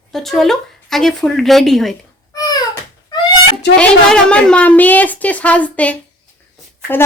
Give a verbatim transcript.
তো চলো আগে ফুল রেডি হয়ে এইবার আমার মা মেয়ে এসছে সাজতে।